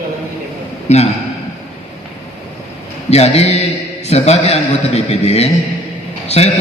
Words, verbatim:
Nah, jadi sebagai anggota D P D, saya